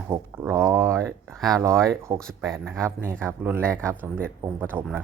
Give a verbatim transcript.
หกร้อย ห้าร้อยหกสิบแปดนะครับนี่ครับรุ่นแรกครับสมเด็จองค์ปฐมนะ